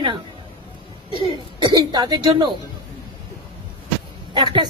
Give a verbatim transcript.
না তাদের জন্য একটা